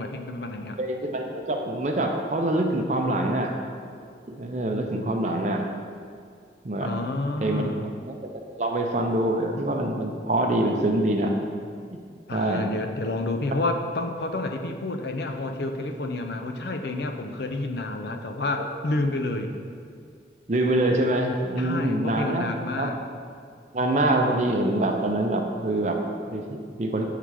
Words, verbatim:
Cái cân bằng này cái cái bánh chọc mới chọcเขาระลึกถึงความหลังน่ะระลึกถึงความหลังน่ะเหมือนเพลงมันลองไปฟังดูที่ว่ามันมันเพราะดีมันซึ้งดีนะเดี๋ยวเดี๋ยวลองดูพี่เพราะว่าต้องเพราะตั้งแต่ที่พี่พูดไอเนี้ยโฮเทลแคลิฟอร์เนียมาว่าใช่เพลงเนี้ยผมเคยได้ยินนานแล้วแต่ว่าลืมไปเลยลืมไปเลยใช่ไหมใช่นานมากนานมากพอดีแบบตอนนั้นแบบคือแบบมีคน